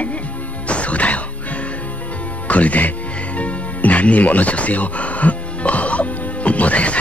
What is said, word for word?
そうだよ。これで何人もの女性をもだやさ